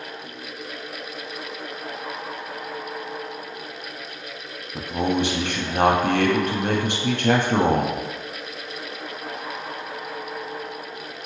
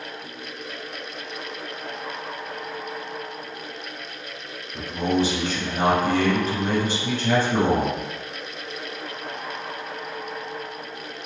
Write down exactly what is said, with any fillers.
Suppose he should not be able to make a speech after all.